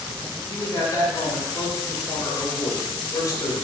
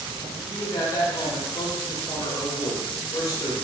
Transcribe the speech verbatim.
He was at that moment close to the corner of a wood, where stood